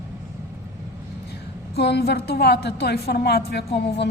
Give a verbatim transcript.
конвертувати той формат, в якому вони